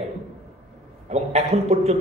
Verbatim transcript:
এবং এখন পর্যন্ত